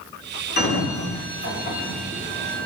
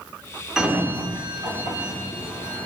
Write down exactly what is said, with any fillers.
(no speech)